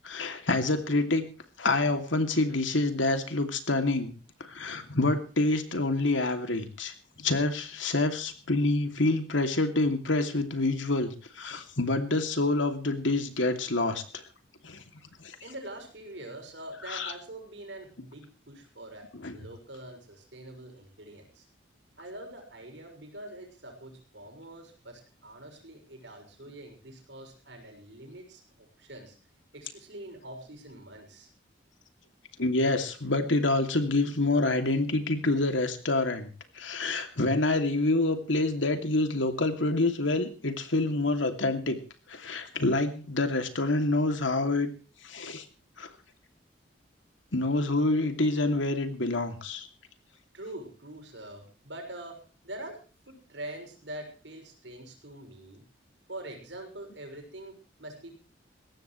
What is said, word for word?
As a critic, I often see dishes that look stunning but taste only average. Chefs, chefs really feel pressure to impress with visuals, but the soul of the dish gets lost. In the last few years, uh, there has also been a big push for uh, local and sustainable ingredients. I love the idea because it supports farmers, but honestly, it also yeah, increase cost and uh, limits options, especially in off-season months. Yes, but it also gives more identity to the restaurant. When I review a place that use local produce well, it feels more authentic. Like the restaurant knows how it knows who it is and where it belongs. True, true, sir. But uh, there are food trends that feel strange to me. For example, everything must be